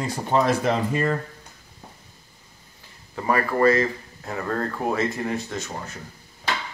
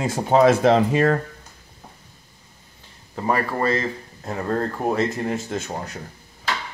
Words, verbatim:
Supplies down here, the microwave, and a very cool eighteen inch dishwasher.